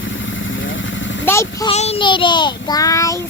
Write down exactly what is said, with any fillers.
They painted it, guys.